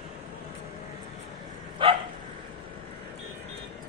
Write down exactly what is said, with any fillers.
(no speech)